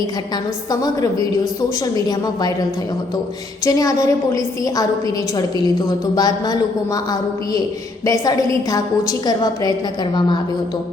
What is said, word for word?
ઘટનાનો સમગ્ર video social મીડિયામાં વાયરલ થયો હતો, જેને આધારે પોલીસે આરોપીને ઝડપી લીધો હતો. બાદમાં લોકોમાં આરોપીએ બેસાડેલી ધાક ઓછી કરવા પ્રયત્ન કરવામાં આવ્યો હતો.